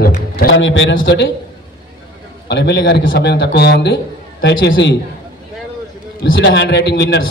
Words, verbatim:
మీ parents తోటి MLA గారికి సమయం తక్కువగా ఉంది. దయచేసి లిసిడ్ హ్యాండ్ రైటింగ్ విన్నర్స్